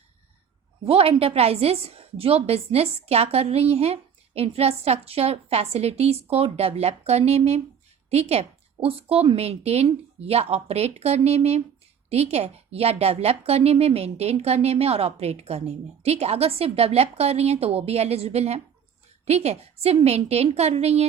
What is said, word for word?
वो एंटरप्राइजेस जो बिजनेस क्या कर रही हैं, इंफ्रास्ट्रक्चर फैसिलिटीज़ को डेवलप करने में, ठीक है, उसको मेंटेन या ऑपरेट करने में, ठीक है, या डेवलप करने में, मेंटेन करने में और ऑपरेट करने में, ठीक है। अगर सिर्फ डेवलप कर रही हैं तो वो भी एलिजिबल हैं, ठीक है। सिर्फ मेंटेन कर रही हैं